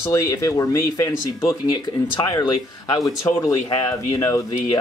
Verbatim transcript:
If it were me fantasy booking it entirely, I would totally have, you know, the